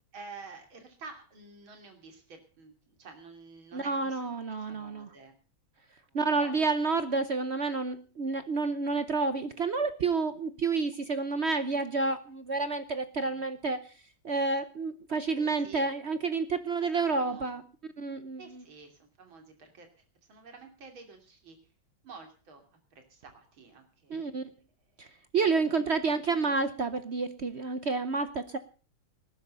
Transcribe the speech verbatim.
Ehm, in realtà non ne ho viste, mhmm, cioè non non è No, così no, no, no, no. famose. No, no, lì al nord secondo me non n non non ne trovi. Il cannolo è più più easy secondo me, viaggia, mhmm, veramente letteralmente, ehm, mhmm, Sì, facilmente sì, anche all'interno sono dell'Europa. Mh, mh, sì, mh, mh. sì, son famosi perché, ehm, sono veramente dei dolci molto apprezzati Mh-mh. anche Io li ho incontrati anche a Malta per dirti, anche a Malta c'è